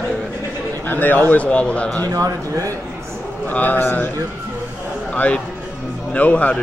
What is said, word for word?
And they always wobble that high. Do you know how to do it? I've never uh, seen you do it before. I know how to